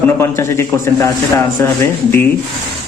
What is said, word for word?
ঊনপঞ্চাশে যে কোশ্চেনটা আছে তার আনসার হবে ডি